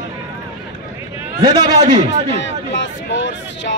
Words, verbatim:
जिंदाबादी।